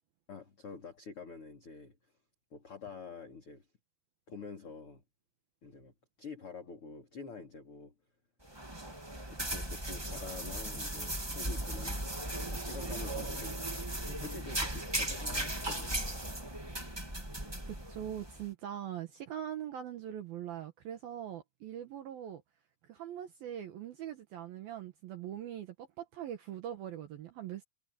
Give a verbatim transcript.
아, 저 낚시 가면은 이제 뭐 바다 이제 보면서 이제 막 찌 바라보고 찌나 이제 뭐 그렇게 보 바다나 이제 보고 있으면 시간 가는 거 되게 되게 비슷하더라고요. 그쵸. 진짜 시간 가는 줄을 몰라요. 그래서 일부러 그 한 번씩 움직여주지 않으면 진짜 몸이 이제 뻣뻣하게 굳어버리거든요. 한 몇